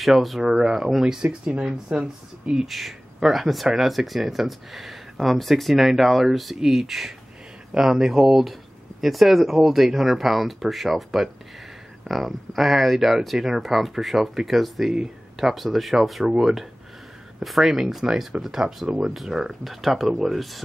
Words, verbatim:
Shelves were uh, only sixty-nine cents each, or I'm sorry, not sixty-nine cents, um, sixty-nine dollars each. Um, they hold, it says it holds eight hundred pounds per shelf, but um, I highly doubt it's eight hundred pounds per shelf because the tops of the shelves are wood. The framing's nice, but the tops of the woods are the top of the wood is